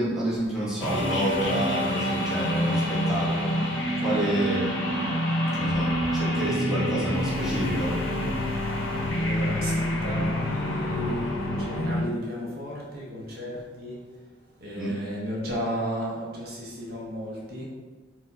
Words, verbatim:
Ad esempio, non so, un'opera del genere, uno spettacolo, quale, non so, cercheresti qualcosa nello specifico? Generali di pianoforte, concerti, e mm. ne ho già, ho già assistito a molti,